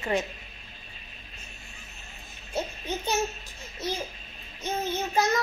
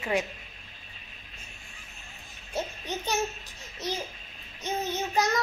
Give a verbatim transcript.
secret. You can you you you cannot.